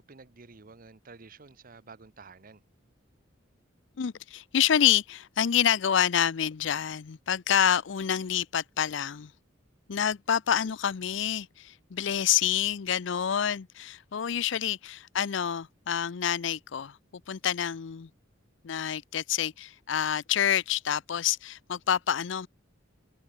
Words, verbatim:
pinagdiriwang ang tradisyon sa bagong tahanan? Hmm, usually ang ginagawa namin diyan pagka unang lipat pa lang, nagpapaano kami, blessing gano'n. Oo, usually ano, ang nanay ko pupunta ng like let's say, ah, church tapos magpapaano